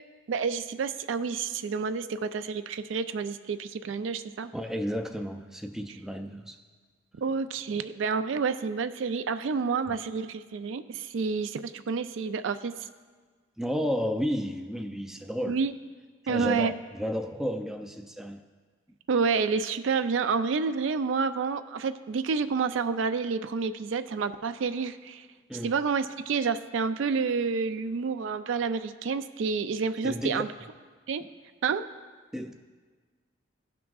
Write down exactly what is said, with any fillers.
Bah, je sais pas si ah oui, je t'ai demandé c'était quoi ta série préférée, tu m'as dit c'était Peaky Blinders, c'est ça? Ouais, exactement. C'est Peaky Blinders. Ok, ben en vrai ouais c'est une bonne série. Après moi ma série préférée c'est, je sais pas si tu connais, c'est The Office. Oh oui, oui, oui, c'est drôle. Oui, Ça, J'adore, ouais, j'adore quoi regarder cette série. ouais, elle est super bien. En vrai de vrai, moi avant, en fait dès que j'ai commencé à regarder les premiers épisodes, ça m'a pas fait rire. Je sais pas Hmm. comment expliquer, genre c'était un peu le l'humour un peu à l'américaine, c'était, j'ai l'impression que c'était un peu forcé. Hein? C'est